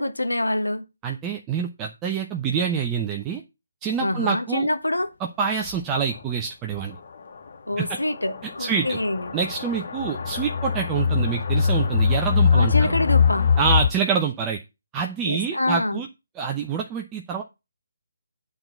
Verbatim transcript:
కూర్చునేవాళ్ళు? అంటే నేను పెద్దయ్యాక బిర్యానీ అయ్యిందండి. చిన్నప్పుడు ఆహా! నాకు చిన్నప్పుడు? ఆహ్, పాయాసం చాలా ఎక్కువగా ఇష్టపడేవాడిని. ఓహ్! స్వీట్. ఓకే. స్వీటు. నెక్స్ట్ మీకు స్వీట్ పొటాటో ఉంటుంది. మీకు తెలిసే ఉంటుంది. ఎర్రదుంపలంటారు. చినిగిడి దుంప. ఆ! చిలకడ దుంప రైట్. అది యెస్. ఆ! నాకు అది ఉడకబెట్టి తర్వా